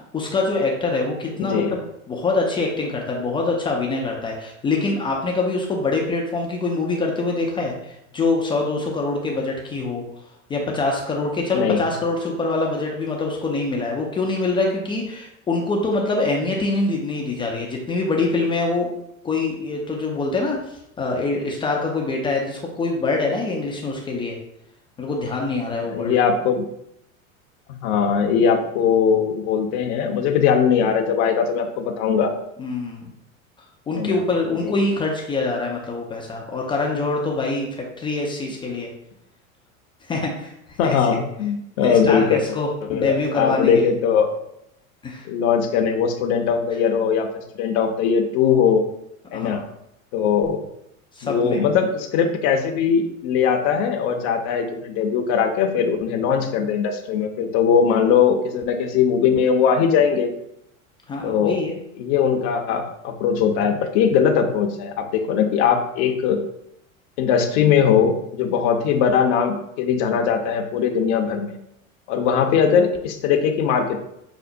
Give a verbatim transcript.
उसका जो एक्टर है वो कितना जी। मतलब बहुत अच्छी एक्टिंग करता है, बहुत अच्छा अभिनय करता है। लेकिन आपने कभी उसको बड़े प्लेटफॉर्म की कोई मूवी करते हुए देखा है जो सौ दो सौ करोड़ के बजट की हो, या पचास करोड़ के, चलो नहीं। पचास करोड़ से ऊपर वाला बजट भी मतलब उसको नहीं मिला है। वो क्यों नहीं मिल रहा है? क्योंकि उनको तो मतलब अहमियत ही नहीं दी नहीं दी जा रही है। जितनी भी बड़ी फिल्में हैं वो, कोई ये तो जो बोलते हैं ना, स्टार का कोई बेटा है, जिसको कोई वर्ड है ना ये इंग्लिश में उसके लिए, मेरे को ध्यान नहीं आ रहा है वो ये वर्ड। आपको, हाँ ये आपको बोलते हैं, मुझे भी ध्यान नहीं आ रहा है, जब आएगा तो मैं आपको बताऊंगा। हम्म। उनके ऊपर उनको ही खर्च किया जा रहा है मतलब वो पैसा। और करण जौहर तो भाई फैक्ट्री है इस चीज़ के लिए। ऐसे हाँ स्टार किड्स को डेब्यू बिल्कुल। आप करवाने के देखें लिए। तो लॉन्च करने, वो स्टूडेंट ऑफ द ईयर हो या फिर student of the year to हो, है ना। हाँ, तो सब वो में। मतलब स्क्रिप्ट कैसे भी ले आता है और चाहता है कि उन्हें डेब्यू करा के फिर उन्हें लॉन्च कर दे इंडस्ट्री में, फिर तो वो मान लो किसी न किसी मूवी में वो आ ही जाएंगे। हाँ तो वही है। ये उनका अप्रोच होता है, पर ये गलत अप्रोच है। आप देखो ना कि आप एक इंडस्ट्री में हो जो बहुत ही बड़ा नाम के लिए जाना जाता है पूरी दुनिया भर में, और वहां पे अगर इस तरीके की मार्केट